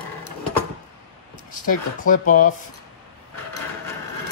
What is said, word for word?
Let's take the clip off.